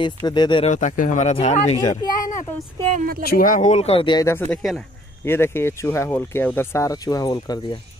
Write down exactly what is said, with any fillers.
इस पे दे दे रहे हो ताकि हमारा धान भीग जाए है ना, तो उसके मतलब चूहा होल कर दिया इधर से, देखिए ना, ये देखिए चूहा होल किया, उधर सारा चूहा होल कर दिया।